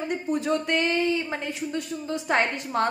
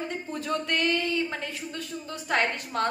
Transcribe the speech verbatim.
আমাদের পুজোতেই মানে সুন্দর সুন্দর স্টাইলিশ মাস্ক